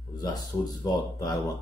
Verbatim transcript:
os açudes voltaram